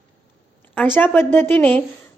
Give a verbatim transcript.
अशा पद्धतीने